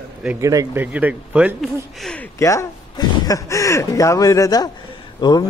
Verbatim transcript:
ढेक ढेक ढेक ढेक बोल क्या क्या बोल रहा था? ओम